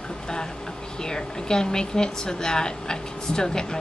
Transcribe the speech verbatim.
Put that up here. Again, making it so that I can still get my